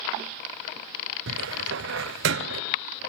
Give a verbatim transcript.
(no speech)